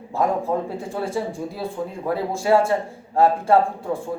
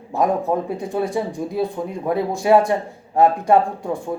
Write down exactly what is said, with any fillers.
ভালো ফল পেতে চলেছেন। যদিও শনির ঘরে বসে আছেন পিতা পুত্র,